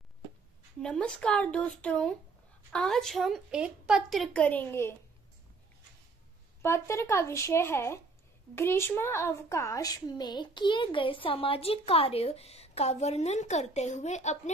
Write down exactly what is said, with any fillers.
नमस्कार दोस्तों, आज हम एक पत्र करेंगे। पत्र का विषय है ग्रीष्म अवकाश में किए गए सामाजिक कार्य का वर्णन करते हुए अपने